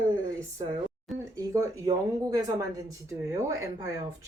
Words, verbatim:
있어요. 이거 영국에서 만든 지도예요. Empire of